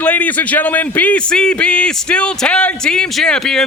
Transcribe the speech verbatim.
Ladies and gentlemen, B C B still tag team champions.